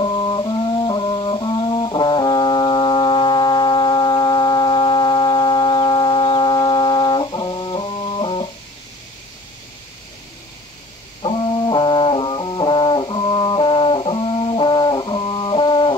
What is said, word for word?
(no speech)